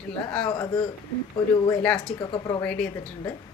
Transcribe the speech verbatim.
അത് ഒരു എലാസ്റ്റിക് ഒക്കെ പ്രൊവൈഡ് ചെയ്തിട്ടുണ്ട്.